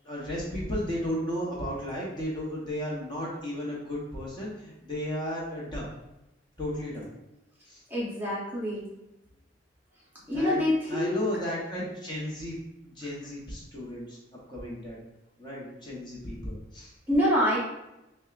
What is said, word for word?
uh, rest people, they don't know about life, they don't, they are not even a good person, they are uh, dumb, totally dumb. You know, And they I think, know that uh, gen z gen z students upcoming, that right, gen z people. no, no, I